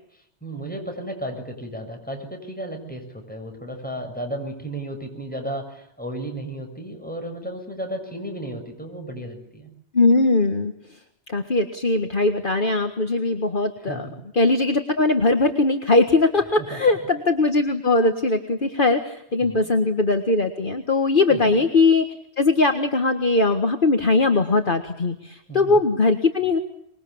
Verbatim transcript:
मुझे पसंद है काजू कतली ज़्यादा। काजू कतली का अलग टेस्ट होता है, वो थोड़ा-सा ज़्यादा मीठी नहीं होती, इतनी ज़्यादा ऑयली नहीं होती और मतलब उसमें ज़्यादा चीनी भी नहीं होती, तो वो बढ़िया लगती है। हुँ। काफ़ी अच्छी मिठाई बता रहे हैं आप, मुझे भी बहुत अ, कह लीजिए कि जब तक मैंने भर-भर के नहीं खाई थी ना तब तक मुझे भी बहुत अच्छी लगती थी। ख़ैर लेकिन हुँ, पसंद भी बदलती रहती हैं। तो ये ये तो बताइए है। कि जैसे कि आपने कहा कि अ, वहाँ पे मिठाइयाँ बहुत आती थीं, हुँ, तो वो हुँ। घर की बनी हुई